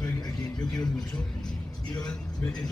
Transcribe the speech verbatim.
Aquí yo quiero mucho y lo